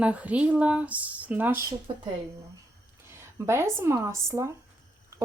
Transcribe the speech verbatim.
Нагріла нашу пательню. Без масла